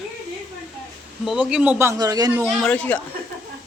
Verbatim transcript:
Babagi mo bang talaga noong marag siya.